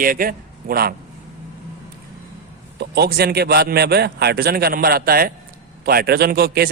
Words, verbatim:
एक गुणांक। तो ऑक्सीजन के बाद में अब हाइड्रोजन का नंबर आता है। तो हाइड्रोजन को कैसे